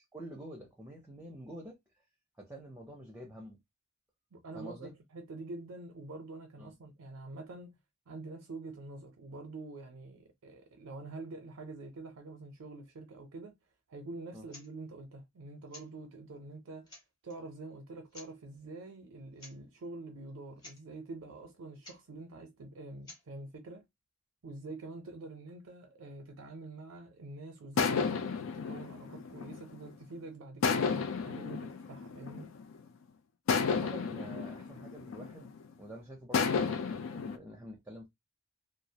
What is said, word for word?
كل جهدك ومية في المية من جهدك هتلاقي ان الموضوع مش جايب همه. انا فاهم موافقك قصدي؟ في الحته دي جدا، وبرضه انا كان مم. اصلا يعني عامه عندي نفس وجهه النظر. وبرضه يعني آه، لو انا هلجأ لحاجه زي كده، حاجه مثلا شغل في شركه او كده، هيكون نفس مم. الاسباب اللي انت قلتها، ان انت برضه تقدر ان انت تعرف زي ما قلت لك، تعرف ازاي ال- الشغل اللي بيدار، ازاي تبقى اصلا الشخص اللي انت عايز تبقى، فاهم الفكره؟ وازاي كمان تقدر ان انت آه، تتعامل مع الناس، وازاي تبقى لك علاقات كويسه تقدر تفيدك بعد كده في المجال اللي انت تفتحها، فاهمني؟ فعلا آه، احسن حاجه للواحد، وده انا شايفه برضه ان احنا بنتكلم